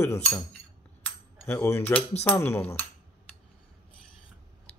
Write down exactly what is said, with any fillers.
koydun sen? He, oyuncak mı sandın onu?